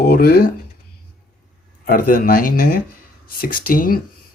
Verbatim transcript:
four, அடுத்தது nine, sixteen,